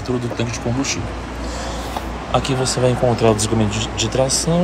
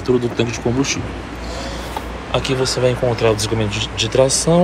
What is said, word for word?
do tanque de combustível. Aqui você vai encontrar o desligamento de, de tração.